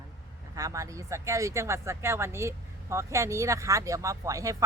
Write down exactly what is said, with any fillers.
นะคะมารีสระแก้วจังหวัดสระแก้ววันนี้พอแค่นี้นะคะเดี๋ยวมาปล่อยให้